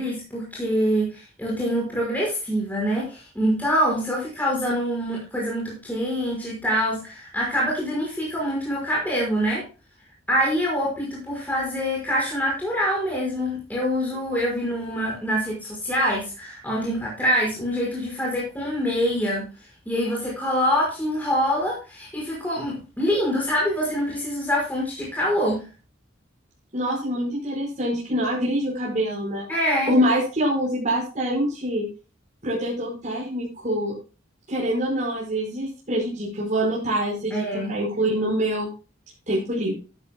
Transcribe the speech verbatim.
isso porque eu tenho progressiva, né? Então, se eu ficar usando uma coisa muito quente e tal, acaba que danifica muito meu cabelo, né? Aí eu opto por fazer cacho natural mesmo. Eu uso, eu vi numa, nas redes sociais, há um tempo atrás, um jeito de fazer com meia. E aí você coloca, enrola e ficou lindo, sabe? Você não precisa usar fonte de calor. Nossa, muito interessante, que não agride o cabelo, né? É. Por mais que eu use bastante protetor térmico, querendo ou não, às vezes prejudica. Eu vou anotar essa dica é. pra incluir no meu tempo livre.